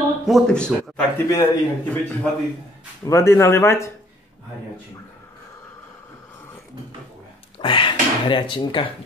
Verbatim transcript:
Вот и все. Так, тебе, Игорь, тебе воды. Воды наливать? Горяченько. Вот такое. Горяченько.